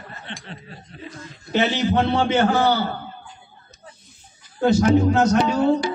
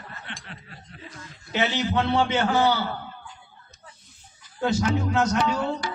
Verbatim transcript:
ટેલિફોનમાં બેહણો તો સાડ્યું ના સાડ્યું